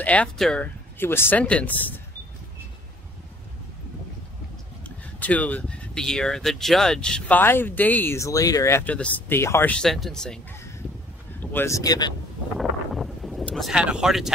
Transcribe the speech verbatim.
After he was sentenced to the year, the judge, five days later after the, the harsh sentencing, was given, was had a heart attack.